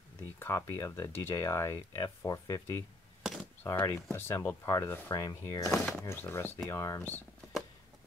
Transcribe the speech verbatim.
the copy of the D J I F four fifty. So I already assembled part of the frame here. Here's the rest of the arms.